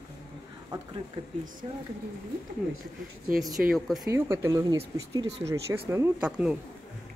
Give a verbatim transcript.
Открытка пятьдесят гривен. Есть еще йока-фиёк, это мы вниз спустились уже, честно. Ну так, ну,